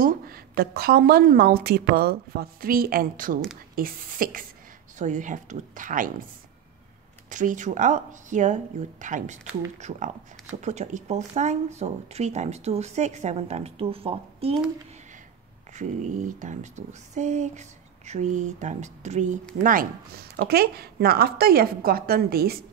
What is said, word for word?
the common multiple for three and two is six. So you have to times three throughout. Here you times two throughout. So put your equal sign. So three times two, six. seven times two, fourteen. three times two, six. three times three, nine. Okay, now after you have gotten this,